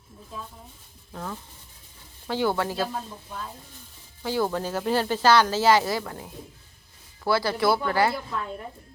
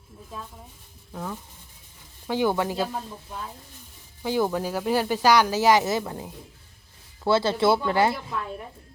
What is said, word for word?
ไม่จักเลยเนาะมาอยู่บัดนี้ก็มันบุกไว้มาอยู่บัดนี้ก็ไปเฮือนไปซ่านแล้วยายเอ้ยบัดนี้ผัวจะจบเลยได้